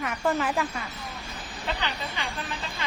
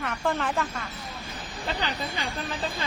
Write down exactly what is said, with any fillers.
หาคนมาจ้ะค่ะจะขายก็ขายคนมาจะขาย